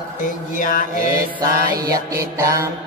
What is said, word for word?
ติยาเอสายติตัง